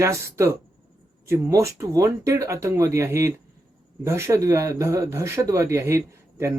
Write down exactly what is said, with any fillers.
जास्त जे most wanted आतंकवादी आहेत, दहशतवादी दहशतवादी आहेत, त्यांना